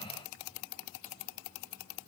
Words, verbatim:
(no speech)